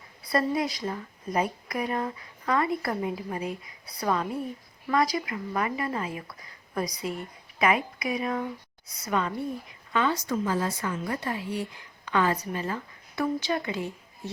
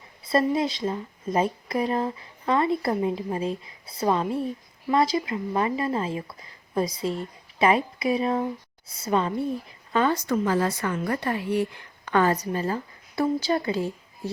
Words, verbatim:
संदेशला like करा आणि कमेंटमध्ये स्वामी माझे ब्रह्मांड नायक असे टाईप करा. स्वामी आज तुम्हाला सांगत आहे, आज मला तुमच्याकडे